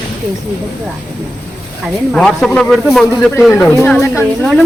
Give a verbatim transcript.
WhatsApp లో పెడితే మందులు చెప్తూ ఉంటారు.